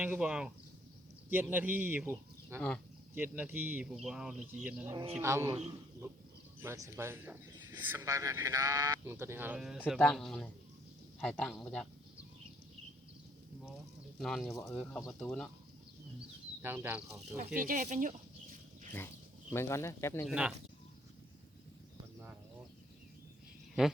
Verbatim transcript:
ยังคือบ่เอาเจ็ดนาทีผู้อ่าเจ็ดนาทีผู้บ่เอาเลยสิเฮ็ดอะไรมันสิเอาบ่สบายสบายแม่พี่น้องตัวนี้เอาคือตั้งนี่ให้ตั้งบ่จักบ่นอนอยู่บ่เออเข้าประตูเนาะดังๆเข้าประตูพี่จะให้เป็นอยู่นี่มึงก่อนเด้อแป๊บนึงน่ะมันมาแล้วฮะ